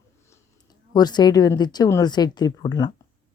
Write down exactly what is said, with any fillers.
ஒரு சைடு வந்துச்சு, இன்னொரு சைடு திருப்பி விடலாம்.